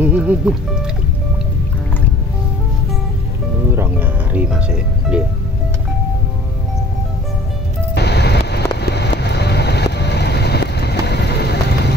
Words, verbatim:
Orang ngari masih dia.